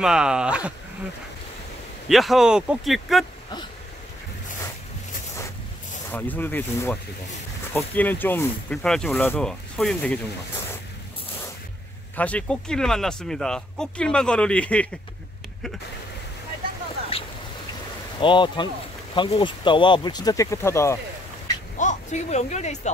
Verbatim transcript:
마. 야호, 꽃길 끝. 아, 이 소리 되게 좋은 것 같아. 이거 걷기는 좀 불편할지 몰라도 소리는 되게 좋은 것 같아. 다시 꽃길을 만났습니다. 꽃길만 걸으리. 잘 담가봐. 어, 담, 담그고 싶다. 와, 물 진짜 깨끗하다. 어, 저기 뭐 연결돼 있어.